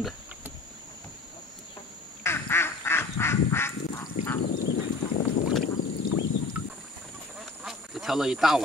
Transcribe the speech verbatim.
Udah.这条了一大碗。